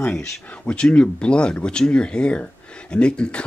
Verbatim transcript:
eyes, what's in your blood, what's in your hair. And they can